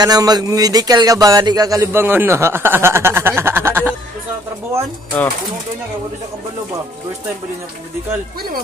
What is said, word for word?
Kana mag-medical ka ba? Hindi ka kalibangon, no? Sa trabuhan, puno doon niya, kaya wala siya kabalo ba? First time pa din niya medical.